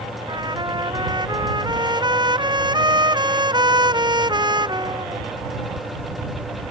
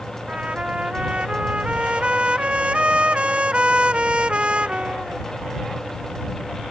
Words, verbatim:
(no speech)